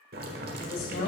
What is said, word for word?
This no